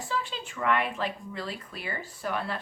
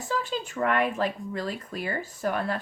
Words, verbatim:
This is actually dried like really clear, so I'm not